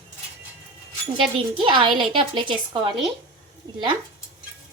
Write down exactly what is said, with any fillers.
ఇంకా దీనికి ఆయిల్ అయితే అప్లై చేసుకోవాలి ఇలా.